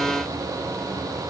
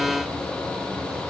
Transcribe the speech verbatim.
(no speech)